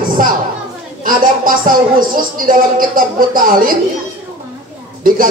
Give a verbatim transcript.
Pasal, ada pasal khusus di dalam kitab Muta'alim dikatakan